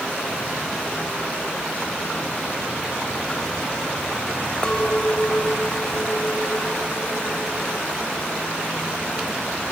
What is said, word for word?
(no speech)